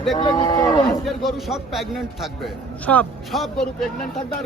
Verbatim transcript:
দেখলে আজকের গরু সব প্রেগন্যান্ট থাকবে, সব সব গরু প্রেগন্যান্ট থাকবে।